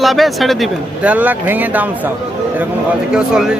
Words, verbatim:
লাভে ছেড়ে দিবেন। দেড় লাখ ভেঙে দাম চাও, এরকম বলছে কেউ চল্লিশ